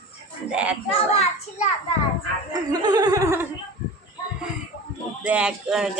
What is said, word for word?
দেখো দেখো